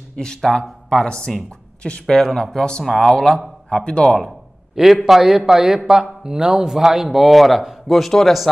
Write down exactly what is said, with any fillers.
está para cinco. Te espero na próxima aula Rapidola. Epa, epa, epa, não vai embora. Gostou dessa